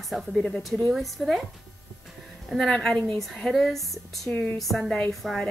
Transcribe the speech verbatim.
myself a bit of a to-do list for there. And then I'm adding these headers to Sunday, Friday,